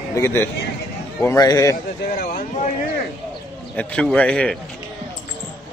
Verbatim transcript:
Look at this. One right here. And two right here.